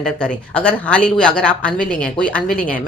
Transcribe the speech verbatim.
करें। अगर हालेलुया अगर आप अनविलिंग हैं, कोई अनविलिंग है,